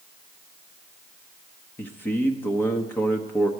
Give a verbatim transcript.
He feed the lemon-coated pork